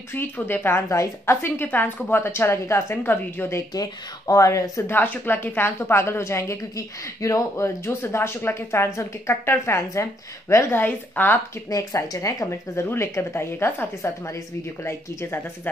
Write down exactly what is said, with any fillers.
Treat for their fans eyes. असिन के fans को बहुत अच्छा लगेगा असिन का वीडियो देख के, और सिद्धार्थ शुक्ला के फैंस तो पागल हो जाएंगे क्योंकि यू you नो know, जो सिद्धार्थ शुक्ला के फैंस हैं उनके कट्टर फैंस हैं। वेल गाइज, आप कितने एक्साइटेड हैं कमेंट में जरूर लिखकर बताइएगा। साथ ही साथ हमारे इस वीडियो को लाइक कीजिए ज्यादा से ज्यादा।